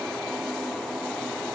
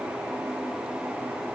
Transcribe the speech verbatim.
(no speech)